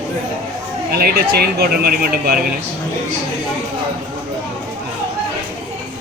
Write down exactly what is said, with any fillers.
லைட்டாக செயின் போடுற மாதிரி மட்டும் பாருங்கண்ணே.